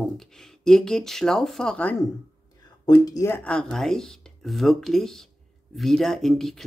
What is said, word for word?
Ihr geht schlau voran und ihr erreicht wirklich wieder in die